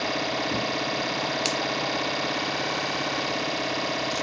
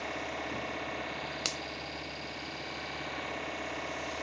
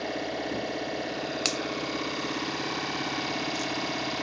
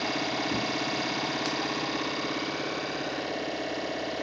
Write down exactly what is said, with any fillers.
(no speech)